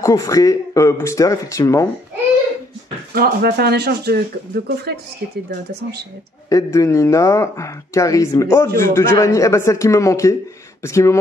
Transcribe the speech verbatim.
Coffret euh, booster, effectivement. Non, on va faire un échange de, de coffrets, tout ce qui était dans ta chambre, chérie. Et de Nina, charisme. Oh, de, de Giovanni, eh ben, celle qui me manquait. Parce qu'il me